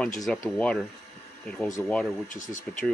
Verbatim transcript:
sponges up the water that holds the water, which is this material.